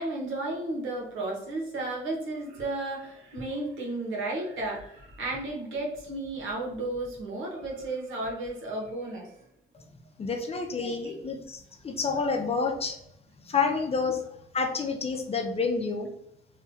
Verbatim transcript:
I'm enjoying the process, uh, which is the main thing, right? Uh, and it gets me outdoors more, which is always a bonus. Definitely, it's, it's all about finding those activities that bring you.